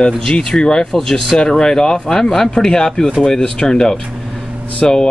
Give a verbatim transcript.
Uh, the G three rifle just set it right off. I'm, I'm pretty happy with the way this turned out. So